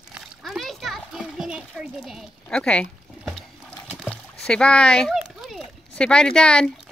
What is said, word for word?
I'm going to stop using it for today. Okay. Say bye. Say bye to Dad.